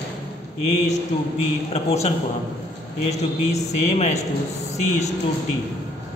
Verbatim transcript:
A is to be proportion को हम ए is to be same as to C is to D